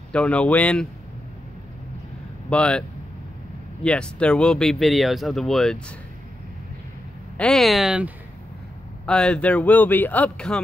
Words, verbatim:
Don't know when, but yes, there will be videos of the woods. And uh, there will be upcoming